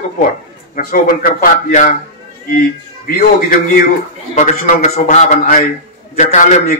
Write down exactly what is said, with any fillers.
Kupot nga soban Karpatia i bio gidang ngiru bagasunong nga sobaban ay jakalem ni